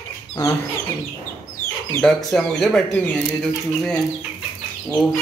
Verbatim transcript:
हाँ डक्स हम इधर बैठी हुई हैं, ये जो चूहे हैं वो